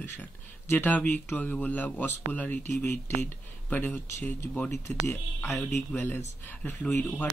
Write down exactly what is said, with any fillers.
যেটা আমি একটু আগে বললাম অসমোলারিটি মেইনটেইন মানে হচ্ছে বডিতে যে আয়োডিক ব্যালেন্স আর ফ্লুইড